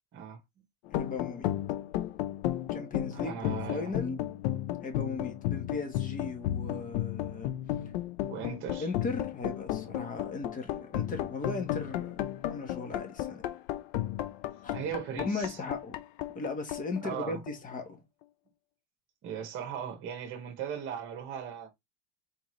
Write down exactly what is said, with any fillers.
اه هيبقى مميت. تشامبيونز ليج آه. فاينل هيبقى مميت بين بي اس جي و وانتر انتر هيبقى الصراحه انتر انتر والله انتر انا شغل عالي السنه هي وباريس هم يستحقوا. لا بس انتر آه. بجد يستحقوا. هي الصراحه يعني الريمونتادا اللي عملوها على